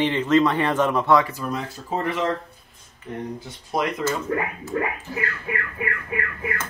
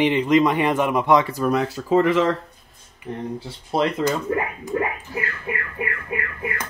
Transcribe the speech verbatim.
I need to leave my hands out of my pockets where my extra quarters are and just play through.